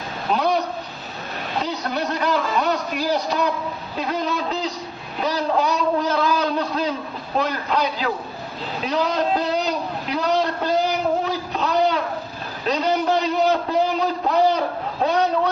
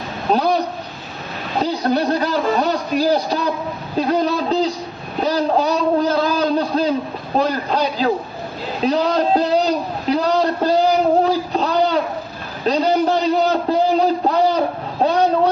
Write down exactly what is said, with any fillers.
Must this massacre, must you stop. If you not this, then all we are all Muslim will fight you. You are playing, you are playing with fire. Remember, you are playing with fire. When we